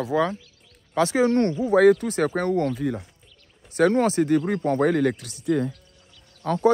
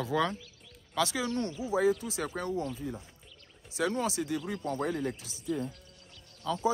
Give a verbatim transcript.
Voir. Parce que nous, vous voyez tous ces coins où on vit là. C'est nous, on se débrouille pour envoyer l'électricité. Hein. Encore